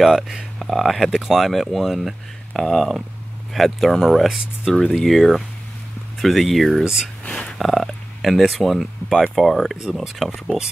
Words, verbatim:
got, uh, I had the Climate one, um, had Thermarest through the year, through the years, uh, and this one by far is the most comfortable.